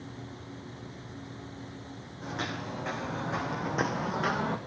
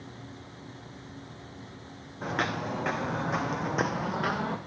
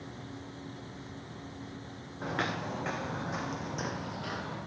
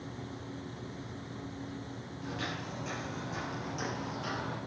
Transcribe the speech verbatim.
(no speech)